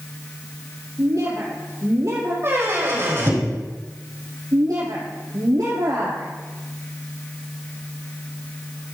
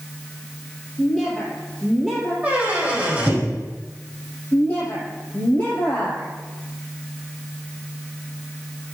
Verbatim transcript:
Never, never, never, never.